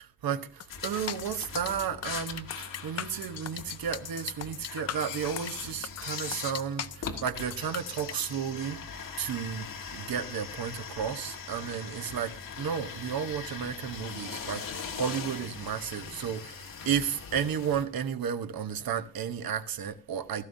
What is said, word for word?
Like, oh, what's that? Um, we need to, we need to get this, we need to get that. They always just kind of sound like they're trying to talk slowly to get their point across. And then it's like, no, we all watch American movies. Like, Hollywood is massive. So if anyone anywhere would understand any accent, or I